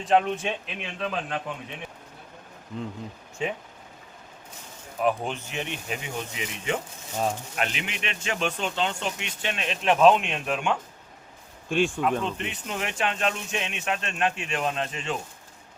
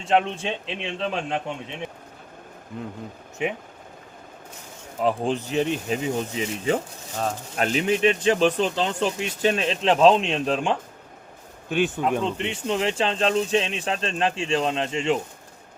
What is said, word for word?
ચાલુ છે એની અંદરમાં નાખવાનું છે ને હમ હમ છે આ હોશિયારી હેવી હોશિયારી જો હા આ લિમિટેડ છે બસો ત્રણસો પીસ છે ને એટલે ભાવની અંદરમાં ત્રીસ રૂપિયા ત્રીસ નું વેચાણ ચાલુ છે એની સાથે જ નાખી દેવાના છે જો